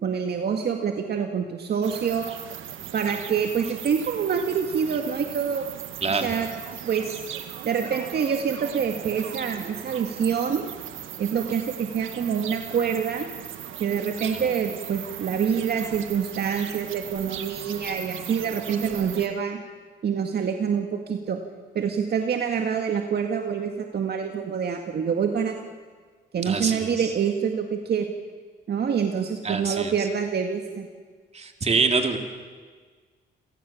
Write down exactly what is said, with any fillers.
con el negocio, platícalo con tu socio, para que pues estén como más dirigidos, ¿no? Y todo, claro. O sea, pues de repente yo siento que, que esa, esa visión es lo que hace que sea como una cuerda, que de repente pues la vida, circunstancias, la economía y así de repente nos llevan y nos alejan un poquito, pero si estás bien agarrado de la cuerda vuelves a tomar el rumbo de, ah, pero yo voy para, que no Así se me olvide, es. Esto es lo que quiero, ¿no? Y entonces pues Así no lo pierdas es. de vista. Sí, no, tú...